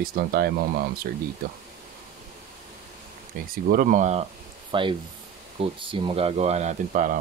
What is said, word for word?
Base lang tayo mga mamsir dito. Okay, siguro mga five coats yung magagawa natin para